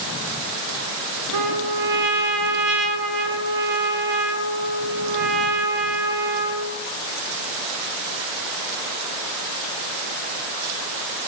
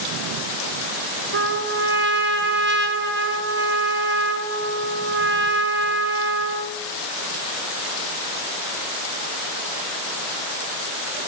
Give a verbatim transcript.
(no speech)